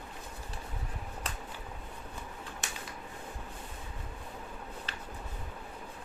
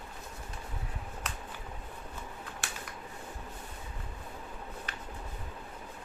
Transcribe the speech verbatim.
(no speech)